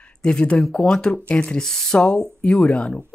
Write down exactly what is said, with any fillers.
devido ao encontro entre Sol e Urano.